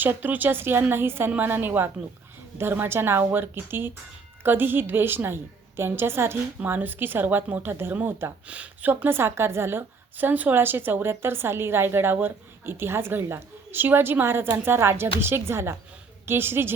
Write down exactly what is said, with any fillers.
शत्रूच्या स्त्रियांनाही सन्मानाने वागणूक. धर्माच्या नावावर किती कधीही द्वेष नाही. त्यांच्यासाठी माणुसकी सर्वात मोठा धर्म होता. स्वप्न साकार झालं. सन सोळाशे चौऱ्याहत्तर साली रायगडावर इतिहास घडला. शिवाजी महाराजांचा राज्याभिषेक झाला. केशरी